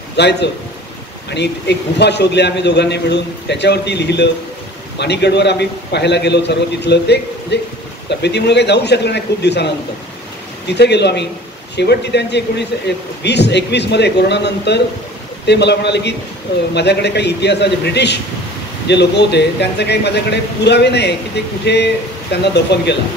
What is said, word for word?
जायचं आणि एक गुफा शोधली आम्ही दोघांनी मिळून, त्याच्यावरती लिहिलं. माणिकगडवर आम्ही पाहायला गेलो सर्व तिथलं. ते म्हणजे तब्येतीमुळे काही जाऊ शकलं नाही खूप दिवसानंतर. तिथे गेलो आम्ही. शेवटची त्यांची एकोणीस वीस एकवीसमध्ये कोरोनानंतर ते मला म्हणाले की माझ्याकडे काही इतिहासाचे ब्रिटिश जे लोक होते त्यांचे काही माझ्याकडे पुरावे नाही आहे की ते कुठे त्यांना दफन केलं.